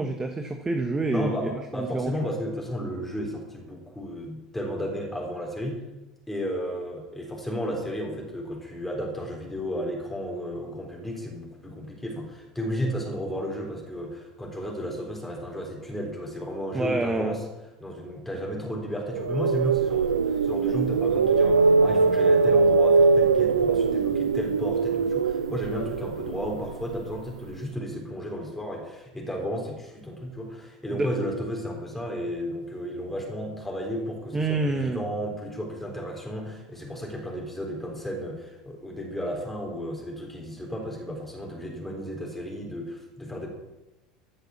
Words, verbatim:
J'étais assez surpris, le jeu est, Non, est bah, vachement bah différent, forcément, tu parce que de vois. toute façon, le jeu est sorti beaucoup, euh, tellement d'années avant la série. Et, euh, et forcément, la série, en fait, euh, quand tu adaptes un jeu vidéo à l'écran, euh, au grand public, c'est beaucoup plus compliqué. Enfin, t'es obligé de toute façon de revoir le jeu parce que euh, quand tu regardes The Last of Us, ça reste un jeu assez tunnel, tu vois. C'est vraiment un Ouais, jeu où ouais, t'avances dans une. T'as jamais trop de liberté, tu vois. Mais moi, c'est bien ce genre de jeu. Ce genre de jeu où t'as pas besoin de te dire, ah, il faut que j'aille à tel endroit, faire telle quête pour ensuite débloquer telle porte et tout, tu vois. Moi, j'aime bien un truc un peu droit où parfois t'as besoin de te- juste te laisser plonger dans l'histoire et et t'avances et tu suis ton truc, tu vois. Et donc, ouais, The ouais. Last of Us, c'est un peu ça. Et donc, euh, ils l'ont vachement travaillé pour que ce soit plus Hmm. vivant, plus, tu vois, plus d'interactions. Et c'est pour ça qu'il y a plein d'épisodes et plein de scènes euh, au début à la fin où euh, c'est des trucs qui n'existent pas parce que bah, forcément, tu es obligé d'humaniser ta série, de, de faire des